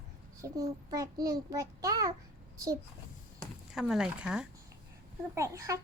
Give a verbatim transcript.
สิบแปดหนึ่งแปดเก้าสิบทำอะไรคะคือแปดห้า